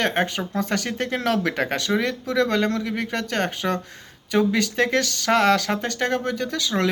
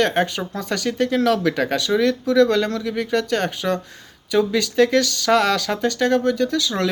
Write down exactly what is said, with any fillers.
একশো পঁচাশি থেকে নব্বই টাকা। শরীয়তপুরে ব্রয়লার মুরগি বিক্রি হচ্ছে একশো চব্বিশ থেকে সাতাশ টাকা পর্যন্ত। সোনালী